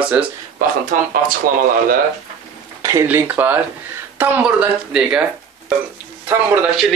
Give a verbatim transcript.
bilərsiniz. Baxın, tam açıqlamalarda link var. Tam buradakı dəqiqə, tam buradakı